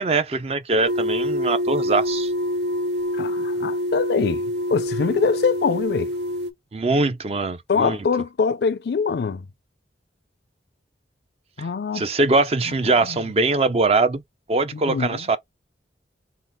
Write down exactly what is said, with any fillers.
Affleck, né? Que é também um atorzaço. Caralho, velho. Esse filme que deve ser bom, hein, velho? Muito, mano. Só um ator top aqui, mano. Ah, Se você gosta de filme de ação bem elaborado, pode colocar uhum. na sua.